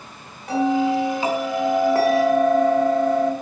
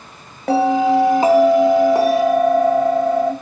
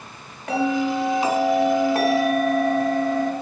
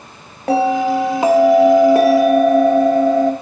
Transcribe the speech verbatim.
(no speech)